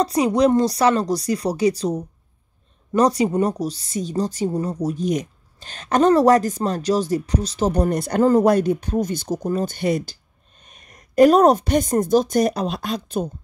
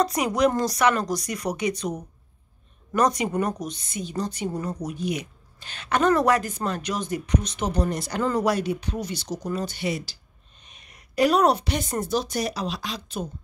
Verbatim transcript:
Nothing where Musa no go see forget to. Nothing will not go see. Nothing will not go hear. I don't know why this man just they prove stubbornness. I don't know why they prove his coconut head. A lot of persons don't tell our actor